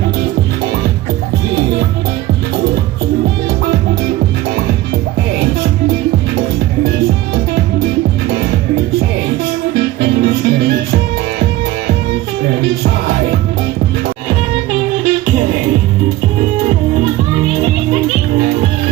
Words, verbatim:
(no speech)